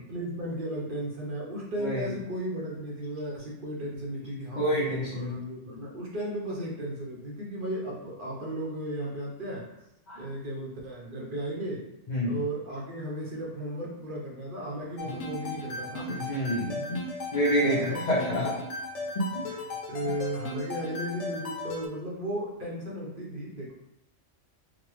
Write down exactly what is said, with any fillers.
Placement की अलग tension है। उस टाइम पे ऐसी वही, कोई भड़क नहीं थी, मतलब ऐसी कोई टेंशन नहीं थी कि हाँ भाई कोई ये टेंशन नहीं। पढ़ोगे परफेक्ट। उस टाइम पे बस एक टेंशन होती थी कि भाई अब अपन लोग यहाँ पे आते हैं, अ, क्या बोलते हैं, घर पे आएंगे हम्म और आके हमें सिर्फ होमवर्क पूरा करना था। हालांकि मैं तो वो भी नहीं करता था। हम्म, मैं भी नहीं करता था। अ, हालांकि अगले दिन तो मतलब वो टेंशन होती थी देखो।